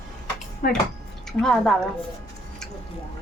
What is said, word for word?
味道，你看它打的。